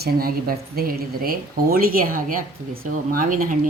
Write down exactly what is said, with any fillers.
ಚೆನ್ನಾಗಿ ಬರ್ತದೆ ಹೇಳಿದರೆ ಹೋಳಿಗೆ ಹಾಗೆ ಆಗ್ತದೆ. ಸೊ ಮಾವಿನ ಹಣ್ಣಿನ